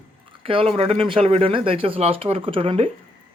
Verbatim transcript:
కేవలం రెండు నిమిషాల వీడియోనే, దయచేసి లాస్ట్ వరకు చూడండి.